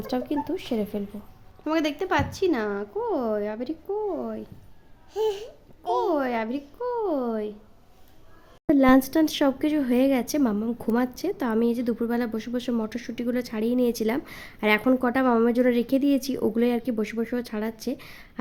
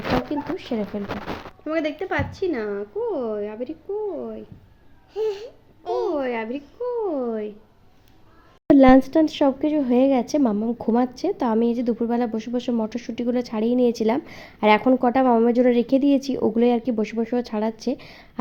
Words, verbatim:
কাজটাও কিন্তু সেরে ফেলবো। তোমাকে দেখতে পাচ্ছি না, কই আবির কই, কই আবির কই। লাঞ্চ টাঞ্চ সব কিছু হয়ে গেছে, মাম্মাম ঘুমাচ্ছে। তো আমি এই যে দুপুরবেলা বসে বসে মটরশুঁটিগুলো ছাড়িয়ে নিয়েছিলাম, আর এখন কটা মাম্মামের জন্য রেখে দিয়েছি, ওগুলোই আর কি বসে বসেও ছাড়াচ্ছে।